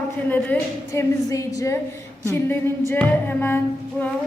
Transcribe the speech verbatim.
Kenarı temizleyici, kirlenince hemen bu